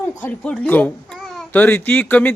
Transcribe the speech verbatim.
खाली पडली तरी ती कमी